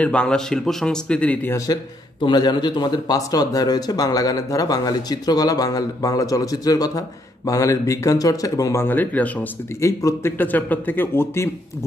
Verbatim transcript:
बांगला शिल्प संस्कृतिर इतिहासेर তোমরা জানো যে তোমাদের পাঁচটা অধ্যায় রয়েছে বাংলা গানের ধারা, বাঙালি চিত্রকলা, বাংলা চলচ্চিত্রের কথা, বাঙালির বিজ্ঞান চর্চা এবং বাঙালির ক্রীড়া সংস্কৃতি। এই প্রত্যেকটা চ্যাপ্টার থেকে অতি